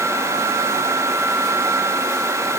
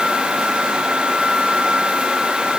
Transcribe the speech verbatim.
(no speech)